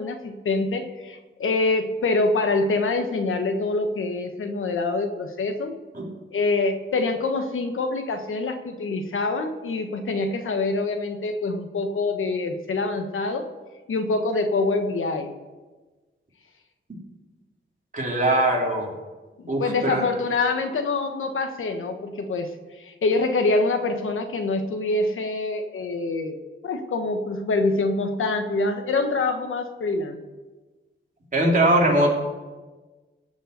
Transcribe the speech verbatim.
un asistente, eh, pero para el tema de enseñarle todo lo que es el modelado de procesos. Eh, tenían como cinco aplicaciones las que utilizaban y pues tenía que saber obviamente pues un poco de Excel avanzado y un poco de Power B I. Claro. Pues Uf, pero desafortunadamente no, no pasé, ¿no? Porque pues ellos requerían una persona que no estuviese eh, pues como por supervisión constante y demás. Era un trabajo más freelance. es un trabajo remoto.